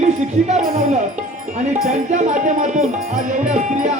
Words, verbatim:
शिक्षिका बनवलं आणि त्यांच्या माध्यमातून आज एवढ्या स्त्रिया